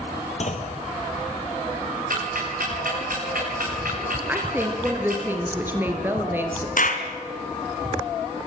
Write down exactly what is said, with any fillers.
I think one of the things which made Bella Vane so